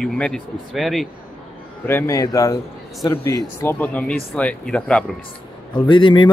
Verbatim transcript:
I u medijskoj sferi vreme je da Srbi slobodno misle i da hrabro misle. Ali vidim ima